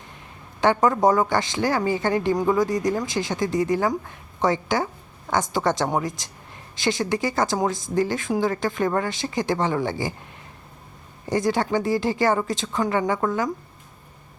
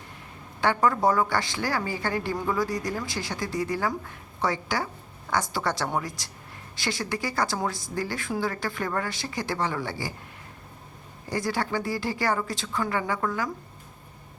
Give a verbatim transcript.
তারপর বলক আসলে আমি এখানে ডিমগুলো দিয়ে দিলাম, সেই সাথে দিয়ে দিলাম কয়েকটা আস্ত কাঁচামরিচ। শেষের দিকে কাঁচামরিচ দিলে সুন্দর একটা ফ্লেভার আসে, খেতে ভালো লাগে। এই যে ঢাকনা দিয়ে ঢেকে আরও কিছুক্ষণ রান্না করলাম।